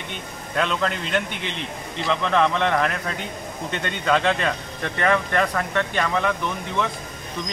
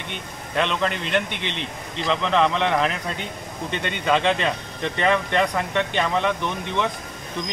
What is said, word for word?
की त्या लोकांनी विनंती केली की बाबांनो आम्हाला राहण्यासाठी कुठेतरी जागा द्या, तर त्या त्या सांगतात की आम्हाला दोन दिवस तुम्ही